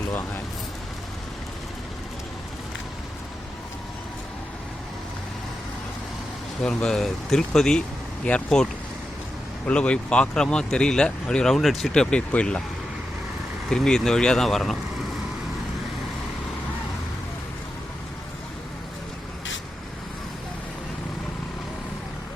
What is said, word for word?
หลวงให้ஸோ நம்ம திருப்பதி ஏர்போர்ட் உள்ளே போய் பார்க்குறோமா தெரியல, அப்படியே ரவுண்ட் அடிச்சுட்டு அப்படியே போயிடலாம். திரும்பி இந்த வழியாக தான் வரணும்.